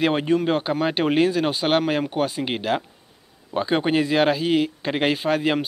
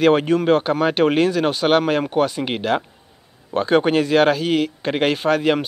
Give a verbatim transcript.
ya wajumbe wa kamati ya ulinzi na usalama ya mkoa wa Singida wakiwa kwenye ziara hii katika hifadhi ya